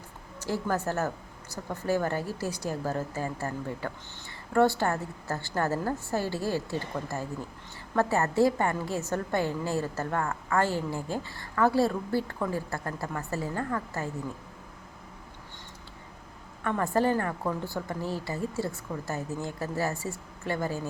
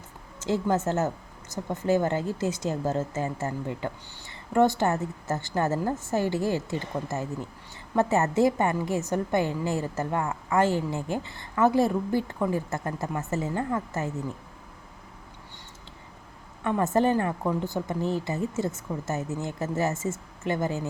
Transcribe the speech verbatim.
Egg masala ಸ್ವಲ್ಪ ಫ್ಲೇವರಾಗಿ ಟೇಸ್ಟಿಯಾಗಿ ಬರುತ್ತೆ ಅಂತ ಅಂದ್ಬಿಟ್ಟು ರೋಸ್ಟ್ ಆದ ತಕ್ಷಣ ಅದನ್ನು ಸೈಡಿಗೆ ಎತ್ತಿಟ್ಕೊತಾ ಇದ್ದೀನಿ. ಮತ್ತು ಅದೇ ಪ್ಯಾನ್ಗೆ ಸ್ವಲ್ಪ ಎಣ್ಣೆ ಇರುತ್ತಲ್ವ, ಆ ಎಣ್ಣೆಗೆ ಆಗಲೇ ರುಬ್ಬಿಟ್ಕೊಂಡಿರ್ತಕ್ಕಂಥ ಮಸಾಲೆನ ಹಾಕ್ತಾಯಿದ್ದೀನಿ. ಆ ಮಸಾಲೆನ ಹಾಕ್ಕೊಂಡು ಸ್ವಲ್ಪ ನೀಟಾಗಿ ತಿರುಗಿಸ್ಕೊಡ್ತಾ ಇದ್ದೀನಿ, ಯಾಕಂದರೆ ಹಸಿ ಫ್ಲೇವರ್ ಏನಿದೆ